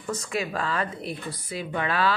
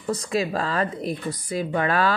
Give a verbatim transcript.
उसके बाद एक उससे बड़ा